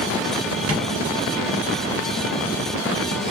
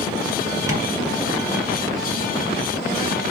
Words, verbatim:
(no speech)